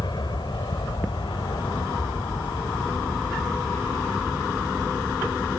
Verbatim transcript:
(no speech)